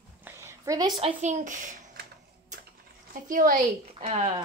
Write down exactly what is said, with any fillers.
For this, I think, I feel like, uh,